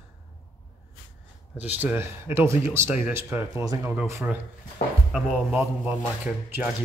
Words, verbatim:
I just, uh, I don't think it'll stay this purple. I think I'll go for a, a more modern one, like a Jaguar.